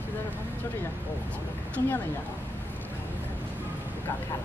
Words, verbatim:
就在这旁边，就这样，中间那一样。敢开了。